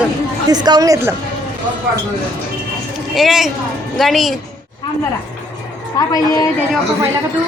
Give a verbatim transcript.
हिसकावून घेतलं. ए गाणी काय पाहिजे त्याच्या पहिला का तू